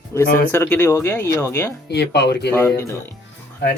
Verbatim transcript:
ये सेंसर के लिए हो गया, ये हो गया, ये पावर के लिए,